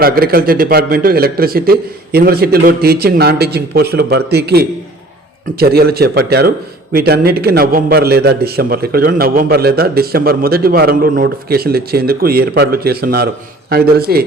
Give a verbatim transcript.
Agriculture department, electricity, యూనివర్సిటీలో teaching, non teaching పోస్టుల భర్తీకి చర్యలు చేపట్టారు. వీటన్నిటికీ నవంబర్ లేదా డిసెంబర్, ఇక్కడ చూడండి నవంబర్ లేదా డిసెంబర్ మొదటి వారంలో నోటిఫికేషన్లు ఇచ్చేందుకు ఏర్పాట్లు చేస్తున్నారు. నాకు తెలిసి